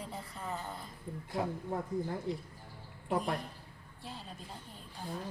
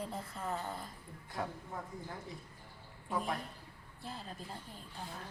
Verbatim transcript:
นะคะเป็นท่านว่าที่นางเอกต่อไปย่าเราเป็นนางเอกต่อไป